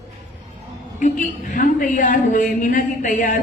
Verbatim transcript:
क्योंकि हम तैयार हुए, मीना जी तैयार